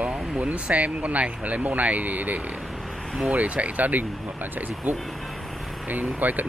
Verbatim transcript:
Có muốn xem con này và lấy mẫu này để, để mua để chạy gia đình hoặc là chạy dịch vụ. Nên quay cận